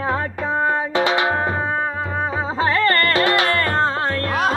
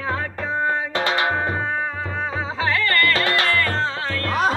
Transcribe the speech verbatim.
है